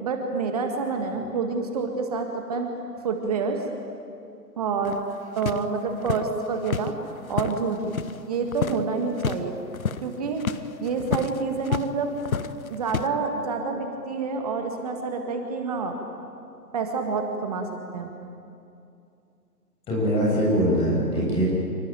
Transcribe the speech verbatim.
But मेरा ऐसा मन है ना, क्लोथिंग स्टोर के साथ अपन फुटवेयर्स और आ, मतलब पर्स वगैरह और जूते ये तो होना ही चाहिए, क्योंकि ये सारी चीज़ें ना मतलब ज़्यादा ज़्यादा बिकती है और इसमें ऐसा रहता है कि हाँ पैसा बहुत कमा सकते हैं। तो मेरा से बोलना है, देखिए